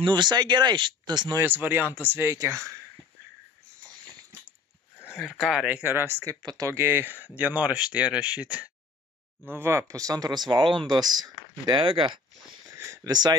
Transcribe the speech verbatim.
Nu visai gerai šitas naujas variantas veikia. Ir ką, reikia rasti, kaip patogiai dienoraštyje rašyti. Nu va, pusantros valandos dega. Visai